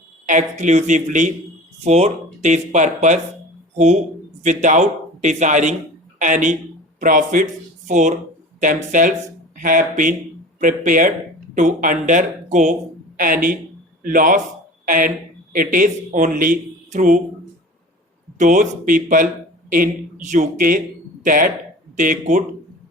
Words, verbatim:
exclusively for this purpose, who, without desiring any profits for themselves, have been prepared to undergo any loss, and it is only through those people in U K that they could